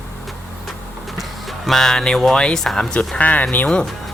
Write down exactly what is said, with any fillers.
มาใน voice สามจุดห้า นิ้ว